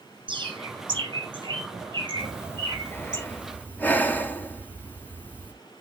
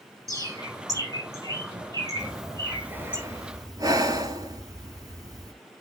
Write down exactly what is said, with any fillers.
(no speech)